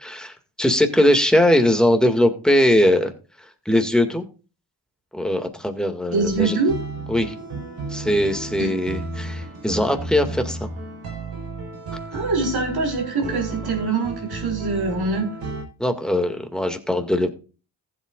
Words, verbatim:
Tu sais que les chiens, ils ont développé euh, les yeux doux euh, à travers euh, Les les... yeux gé- doux? Oui, c'est, c'est... Ils ont appris à faire ça. Ah, je savais pas, j'ai cru que c'était vraiment quelque chose euh, en eux. Donc, euh, moi, je parle de l'é-